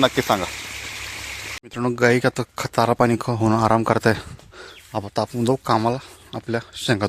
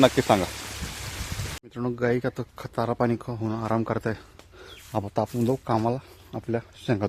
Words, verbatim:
नक्की सांगा मित्रांनो. गाई आता चारा पाणी खाऊन आराम करताय. आपण आपण जाऊ कामाला आपल्या शेंगा